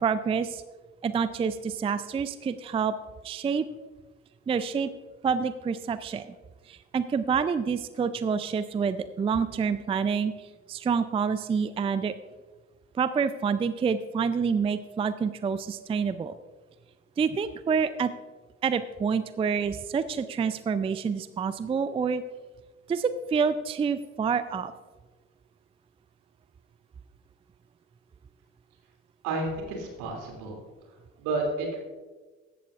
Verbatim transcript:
Progress and not just disasters could help shape, no, shape public perception. And combining these cultural shifts with long-term planning, strong policy, and proper funding could finally make flood control sustainable. Do you think we're at, at a point where such a transformation is possible, or does it feel too far off? I think it's possible, but it